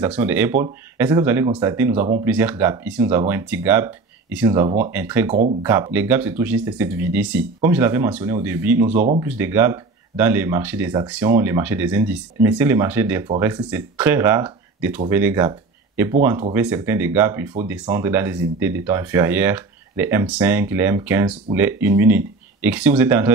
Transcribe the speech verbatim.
actions de Apple, est-ce que vous allez constater, nous avons plusieurs gaps. Ici, nous avons un petit gap. Ici, nous avons un très gros gap. Les gaps, c'est tout juste cette vidéo-ci. Comme je l'avais mentionné au début, nous aurons plus de gaps dans les marchés des actions, les marchés des indices. Mais sur les marchés des forex, c'est très rare de trouver les gaps. Et pour en trouver certains des gaps, il faut descendre dans les unités de temps inférieures, les M cinq, les M quinze ou les une minute. Et si vous êtes en train